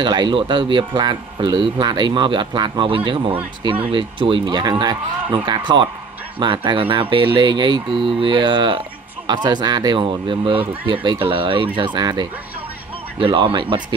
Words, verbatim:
cái lại lụa tới việc plat lử plat ấy mau việc plat mau bên chứ mà skin nó việc chui mình hàng này nông cá thọt mà tại còn na pe lên ấy cứ việc ở sơ xa đây mà một việc mơ phục hiệp ấy cả lời sơ xa đây giờ lọ mày bật